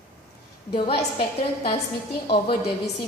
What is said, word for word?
The wide spectrum transmitting over the receiving